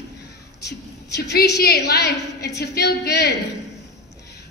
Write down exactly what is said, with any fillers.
to, to appreciate life and to feel good.